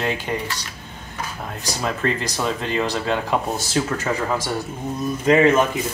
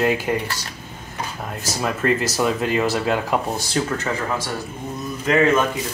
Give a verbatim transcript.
J Ks. Uh, you've seen my previous other videos. I've got a couple of super treasure hunts. I was very lucky to